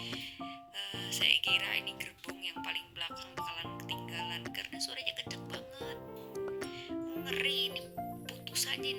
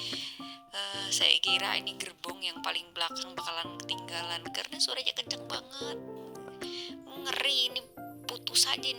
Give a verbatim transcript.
uh, saya kira ini gerbong yang paling belakang bakalan ketinggalan karena suaranya kenceng banget. Ngeri, ini putus aja